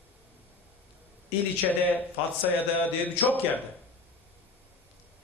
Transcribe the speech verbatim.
İliçe'de, Fatsa'ya da diye birçok yerde.